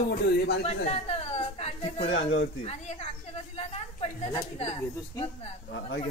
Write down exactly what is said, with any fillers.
अंगावरती आणि एक अक्षरा दिला ना पडलं ना तिला